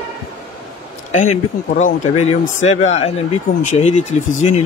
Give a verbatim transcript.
اهلا بكم قراء ومتابعي اليوم السابع. اهلا بكم مشاهدي تلفزيون